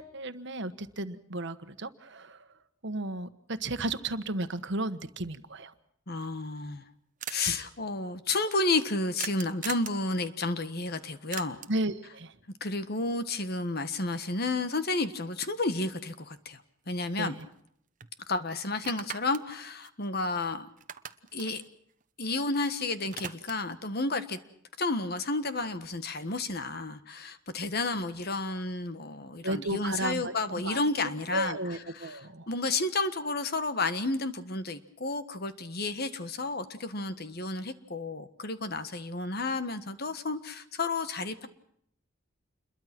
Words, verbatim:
삶에 어쨌든 뭐라 그러죠? 어 그러니까 제 가족처럼 좀 약간 그런 느낌인 거예요. 아. 음. 어 충분히 그 지금 남편분의 입장도 이해가 되고요. 네. 그리고 지금 말씀하시는 선생님 입장도 충분히 이해가 될 것 같아요. 왜냐하면 네. 아까 말씀하신 것처럼 뭔가 이 이혼하시게 된 계기가 또 뭔가 이렇게 특정 뭔가 상대방의 무슨 잘못이나 뭐 대단한 뭐 이런 뭐 이런 외도 이혼 바람 뭐 사유가 뭐 이런 거 이런 게 아니고 아니라 네 맞아요. 뭔가 심정적으로 서로 많이 힘든 부분도 있고 그걸 또 이해해 줘서 어떻게 보면 또 이혼을 했고 그리고 나서 이혼하면서도 서 서로 자립